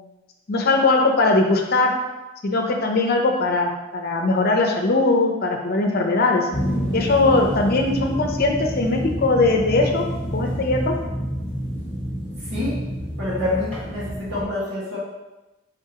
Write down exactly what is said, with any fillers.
no solo algo para disgustar, sino que también algo para, para mejorar la salud, para curar enfermedades. ¿Eso también son conscientes en México de, de eso, con esta hierba? Sí, pero también necesita un proceso